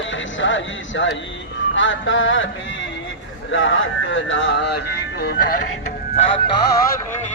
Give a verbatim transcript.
शाही शाही आता भी राहत नाही गो आता भी